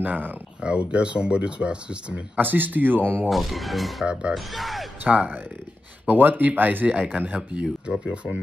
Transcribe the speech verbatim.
now. I will get somebody to assist me. Assist you on what? To bring her back. Child. But what if I say I can help you? Drop your phone.